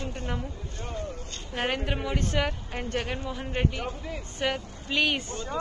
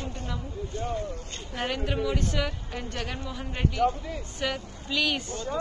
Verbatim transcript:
Narendra Modi sir and Jagan Mohan Reddy sir, please